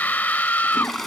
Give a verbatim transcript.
(no speech)